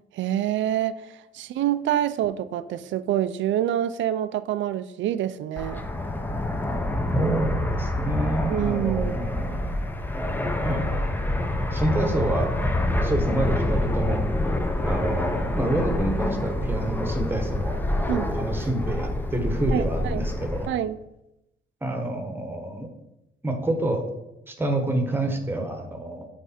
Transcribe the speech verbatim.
へえ、新体操とかってすごい柔軟性も高まるし、いいですね。そうですね。うん。新体操はそうですね、まだふたりとも、あの、まあ、上野君に関してはピアノの新体操もうん。楽しんでやってる風ではあるんはいはい。ですけど、はい。あの、まあ、こと下の子に関しては、あの